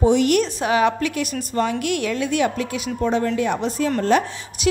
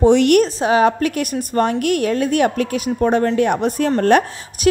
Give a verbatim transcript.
போய் அப்ளிகேஷன்ஸ் வாங்கி எழுதி அப்ளிகேஷன் போட வேண்டிய அவசியம் இல்லை.